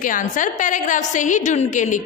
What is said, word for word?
के answer paragraph से ही ढूंढ के लिख